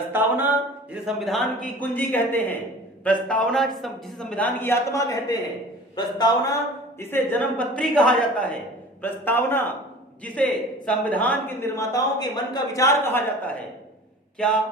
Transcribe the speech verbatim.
प्रस्तावना जिसे संविधान की कुंजी कहते हैं, प्रस्तावना जिसे संविधान की आत्मा कहते हैं, प्रस्तावना जिसे जन्मपत्री कहा जाता है, प्रस्तावना जिसे संविधान के निर्माताओं के मन का विचार कहा जाता है। क्या